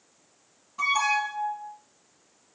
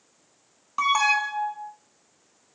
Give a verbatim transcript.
(no speech)